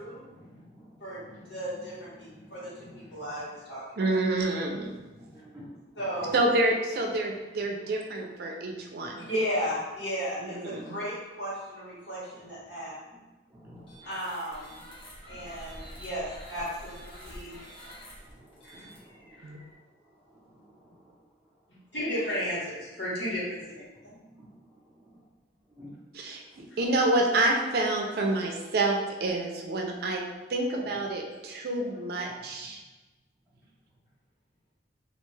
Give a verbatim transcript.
For the different people, for the two people I was talking mm-hmm. about. So, so they're so they're they're different for each one. Yeah, yeah. It's mm-hmm. a great question or reflection to ask. Um, and yes, absolutely. Two different answers for two different things. You know, what I found for myself is when I think about it too much,